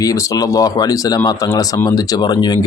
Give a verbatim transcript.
നബി സല്ലല്ലാഹു അലൈഹി വസല്ലമ തങ്ങളെ സംബന്ധിച്ച് പറഞ്ഞുവെങ്കിൽ